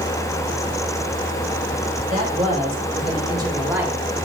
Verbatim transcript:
That was within an inch of your life.